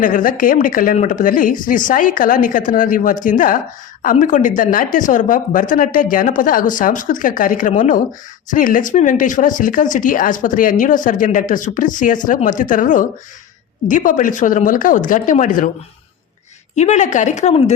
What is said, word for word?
ನಗರದ ಕೆಎಂಡಿ ಕಲ್ಯಾಣ ಮಂಟಪದಲ್ಲಿ ಶ್ರೀ ಸಾಯಿ ಕಲಾ ನಿಕೇತನ ವತಿಯಿಂದ ಹಮ್ಮಿಕೊಂಡಿದ್ದ ನಾಟ್ಯ ಸೌರಭ ಭರತನಾಟ್ಯ ಜಾನಪದ ಹಾಗೂ ಸಾಂಸ್ಕೃತಿಕ ಕಾರ್ಯಕ್ರಮವನ್ನು ಶ್ರೀ ಲಕ್ಷ್ಮೀ ವೆಂಕಟೇಶ್ವರ ಸಿಲಿಕಾನ್ ಸಿಟಿ ಆಸ್ಪತ್ರೆಯ neuro surgeon doctor Supreeth CS ಮತ್ತಿತರರು ದೀಪ ಬೆಳಗಿಸುವುದರ ಮೂಲಕ ಉದ್ಘಾಟನೆ ಮಾಡಿದರು. ಈ ವೇಳೆ ಕಾರ್ಯಕ್ರಮ